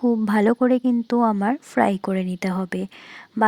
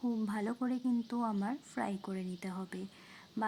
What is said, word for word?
খুব ভালো করে কিন্তু আমার ফ্রাই করে নিতে হবে।